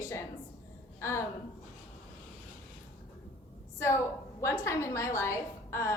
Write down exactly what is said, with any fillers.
Um, so one time in my life, um,